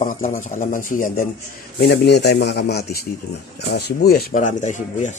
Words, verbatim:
pangat lang nasa kalamansi yan. Then may nabili na tayong mga kamatis dito na. Uh, sibuyas, marami tayong sibuyas.